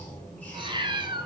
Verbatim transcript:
(no speech)